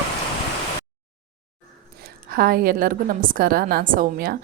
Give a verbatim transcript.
Hi ಎಲ್ಲರಿಗೂ ನಮಸ್ಕಾರ. ನಾನು ಸೌಮ್ಯ.